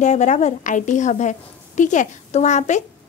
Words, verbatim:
है, बराबर I T hub है, ठीक है। तो वहाँ पे